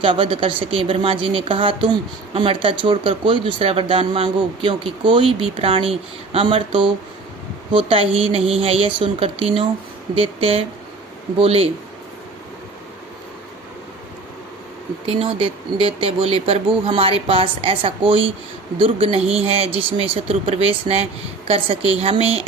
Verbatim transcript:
का वध कर सके। ब्रह्मा जी ने कहा, तुम अमरता छोड़कर कोई दूसरा वरदान मांगो, क्योंकि कोई भी प्राणी अमर तो होता ही नहीं है। यह सुनकर तीनों दैत्य बोले तीनों दैत्य बोले प्रभु, हमारे पास ऐसा कोई दुर्ग नहीं है जिसमें शत्रु प्रवेश न कर सके। हमें